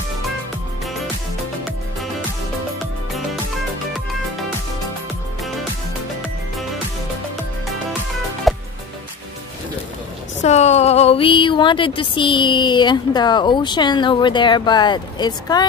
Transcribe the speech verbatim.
So we wanted to see the ocean over there, but it's kind